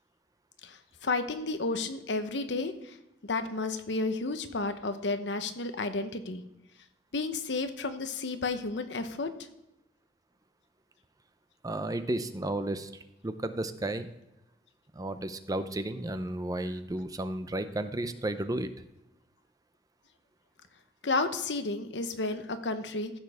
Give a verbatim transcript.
Fighting the ocean every day, that must be a huge part of their national identity. Being saved from the sea by human effort? Uh, it is. Now let's look at the sky. What is cloud seeding and why do some dry countries try to do it? Cloud seeding is when a country